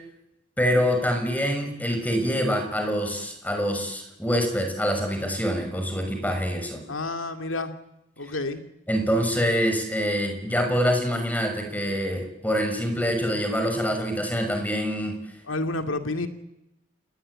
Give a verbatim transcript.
pero también el que lleva a los, a los huéspedes a las habitaciones con su equipaje y eso. Ah, mira. Ok. Entonces, eh, ya podrás imaginarte que por el simple hecho de llevarlos a las habitaciones también. Alguna propinita.